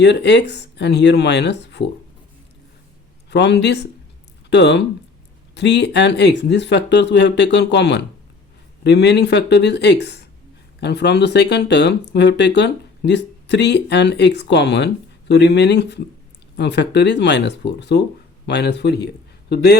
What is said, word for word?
here x and here minus four. From this term three and x, these factors we have taken common, remaining factor is x, and from the second term we have taken this three and x common, so remaining factor is minus four, so minus four here. So there